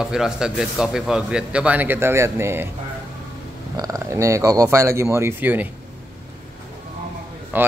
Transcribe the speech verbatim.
Coffee roaster, great coffee for great. Coba ini kita lihat nih. Nah, ini Kokofai lagi mau review nih.